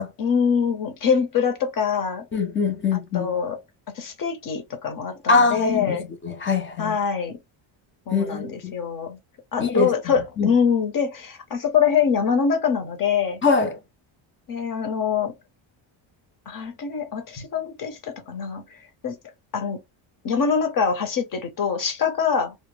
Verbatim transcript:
うーん、天ぷらとか、うんうんうあんうん。と、あとステーキとかもあったのああ、いいですで、ね。はいはい。はい、うそうなんですん。よ。あと、いいですね。たうん。うん、で、あそこら辺山の中なので、はい。えーあの、あれね、私が運転してたかな。であの、山の中を走ってると、鹿が